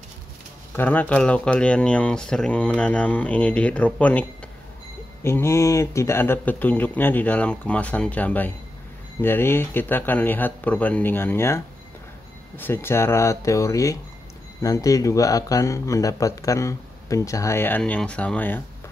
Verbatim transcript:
Karena kalau kalian yang sering menanam ini di hidroponik, ini tidak ada petunjuknya di dalam kemasan cabai. Jadi kita akan lihat perbandingannya secara teori, nanti juga akan mendapatkan pencahayaan yang sama ya.